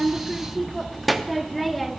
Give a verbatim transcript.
Because he got to go play